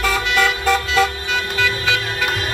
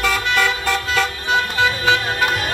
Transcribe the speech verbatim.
(no speech)